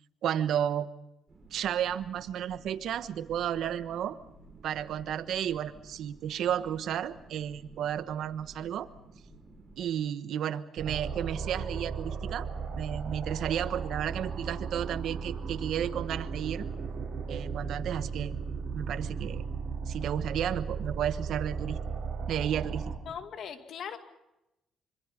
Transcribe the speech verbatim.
cuando ya veamos más o menos la fecha, si te puedo hablar de nuevo para contarte y bueno, si te llego a cruzar, eh, poder tomarnos algo y, y bueno, que me, que me seas de guía turística, me, me interesaría porque la verdad que me explicaste todo también que, que, que quedé con ganas de ir eh, cuanto antes, así que me parece que si te gustaría me, me puedes hacer de turista, de guía turística. No, hombre, claro